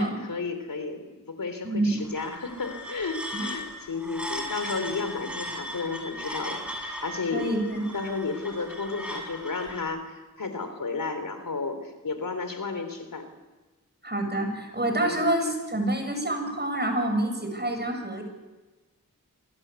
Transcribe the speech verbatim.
可以可以，不愧是会持家。行行行，到时候一定要买张卡，不能让他知道了。而且到时候你负责拖住他，就不让他太早回来，然后也不让他去外面吃饭。好的，我到时候准备一个相框，然后我们一起拍一张合影。